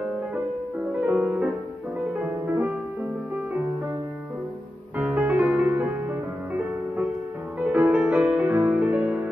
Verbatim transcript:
(no speech)